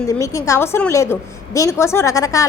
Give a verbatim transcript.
మీకు ఇంకా అవసరం లేదు. దీనికోసం రకరకాల